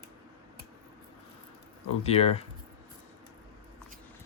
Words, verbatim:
Oh dear.